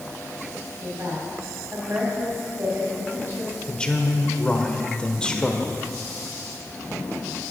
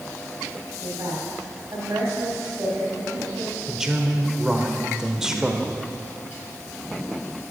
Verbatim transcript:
The German writhed and struggled.